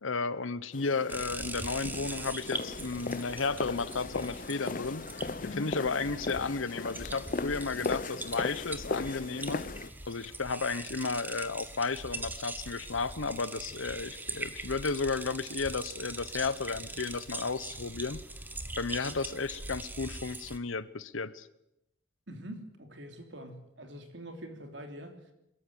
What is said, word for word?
Äh, und hier äh, in der neuen Wohnung habe ich jetzt eine härtere Matratze auch mit Federn drin. Die finde ich aber eigentlich sehr angenehm. Also ich habe früher mal gedacht, das Weiche ist angenehmer. Also ich habe eigentlich immer äh, auf weicheren Matratzen geschlafen, aber das, äh, ich, ich würde sogar, glaube ich, eher das, äh, das Härtere empfehlen, das mal auszuprobieren. Bei mir hat das echt ganz gut funktioniert bis jetzt. Mhm. Okay, super. Also ich bin auf jeden Fall bei dir.